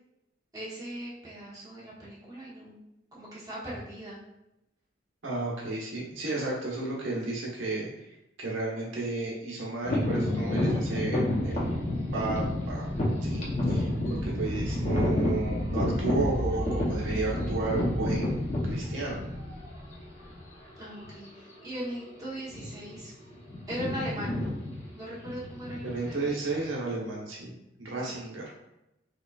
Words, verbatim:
ese pedazo de la película y no, como que estaba perdida. Ah, ok, sí, sí, exacto, eso es lo que él dice que, que realmente hizo mal y por eso no merece ser el Papa, ¿sí? Porque pues no, no actuó como debería actuar un buen cristiano. Ah, ok. Y Benedicto dieciséis era un alemán, ¿no? No recuerdo cómo era el nombre Benito del... dieciséis era alemán, sí, Ratzinger.